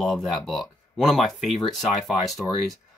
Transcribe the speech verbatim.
love that book. One of my favorite sci-fi stories.